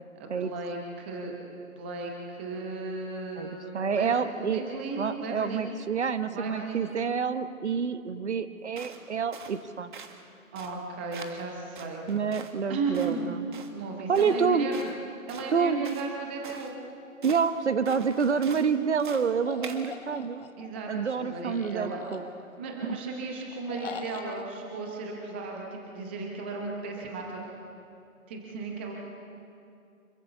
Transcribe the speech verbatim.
H Blank é isto é L I, é como é que se chega? Eu não sei como é que fiz L I V E L Y. Ok, já sei. Maravilhoso. Olha tu, tu. E eu, sei que eu estava a dizer que eu adoro o marido dela, ele é bem engraçado. Exato. Adoro o filme do Deadpool. Mas, mas sabias que o marido dela chegou a ser acusado, tipo, de dizerem que ele era um péssimo ator? Tipo, dizerem que ele